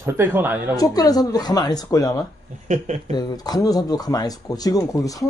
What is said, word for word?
절대 그건 아니라고. 쫓겨난 사람도 가만 안 있을 걸요 아마. 네, 관둔 사람도 가만 안 있을 거고 지금 거기 상